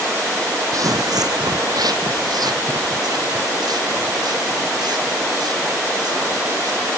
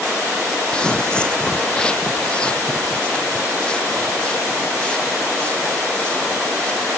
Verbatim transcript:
(no speech)